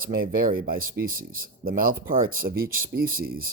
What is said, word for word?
may vary by species. The mouth parts of each species